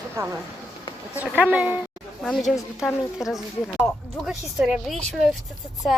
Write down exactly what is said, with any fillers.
Czekamy. Czekamy. Mamy dział z butami, teraz wybieramy. O, długa historia. Byliśmy w C C C